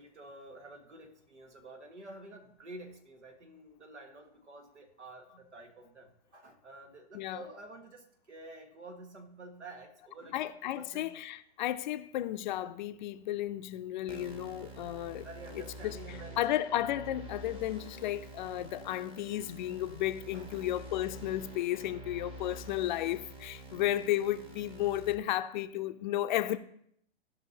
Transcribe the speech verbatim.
it uh, have a good experience about, and you're having a great experience. I think the Lionels, because they are the type of them. Uh, the, the, Yeah. so I want to just uh, go over some simple facts over I again I'd because say this I'd say Punjabi people in general, you know, uh, very it's just understanding and very other other supportive. than other than just like uh, the aunties being a bit into your personal space, into your personal life, where they would be more than happy to know everything